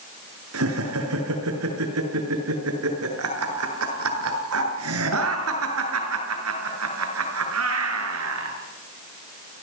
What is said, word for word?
(no speech)